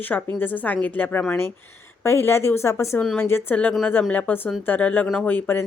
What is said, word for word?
shopping जसं सांगितल्याप्रमाणे पहिल्या दिवसापासून म्हणजेच लग्न जमल्यापासून तर लग्न होईपर्यंत